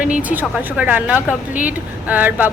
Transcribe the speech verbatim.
নিয়েছি, সকাল সকাল রান্না কমপ্লিট। আর